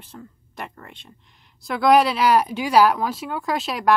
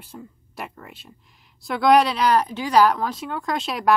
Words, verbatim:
some decoration. So go ahead and add, do that. One single crochet back